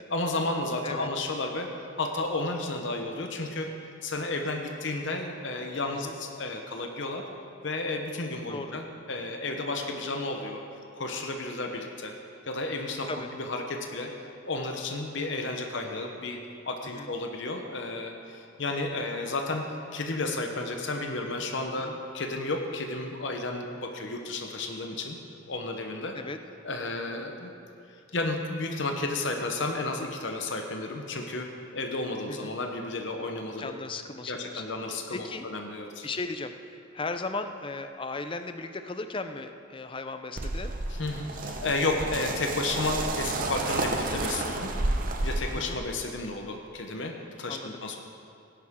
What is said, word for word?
Ama zamanla zaten Evet. anlaşıyorlar ve hatta onlar için de daha iyi oluyor. Çünkü sen evden gittiğinde, eee, yalnız, eee, kalabiliyorlar ve, eee, bütün gün boyunca, Doğru. eee, evde başka bir canlı oluyor. Koşturabilirler birlikte ya da evin içinde Tabii. bir hareket bile onlar için bir eğlence kaynağı, bir Hı aktivite hı. olabiliyor. Eee, yani, eee, zaten kedi bile sahipleneceksen bilmiyorum. Ben şu anda kedim yok. Kedim ailem bakıyor yurt dışına taşındığım için onların evinde. Evet. Eee, yani, büyük ihtimal kedi sahiplensem en az iki tane sahiplenirim. Çünkü evde olmadığım Hı hı. zamanlar birbirleriyle oynamaları, Canları sıkılmasın gerçekten diyorsun. canları sıkılmaması Peki, önemli, bir evet. şey diyeceğim. Her zaman, eee, ailenle birlikte kalırken mi, eee, hayvan besledin? Hı hı. Eee, yok, eee, tek başıma eski partnerimle birlikte besliyordum. Bir de tek başıma beslediğim de oldu kedimi taşındıktan Anladım. sonra.